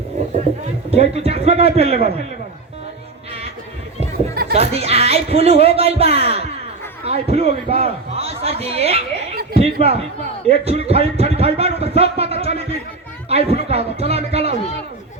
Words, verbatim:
के तू चश्मा का पहन ले बा सर्दी आई फुल हो गई बा आई फुल हो गई बा हां सर्दी ठीक बा एक छुरी खाई छड़ी खाई बा तो सब पता चली कि आई फुल का चला निकाला